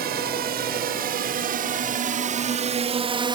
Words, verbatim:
(no speech)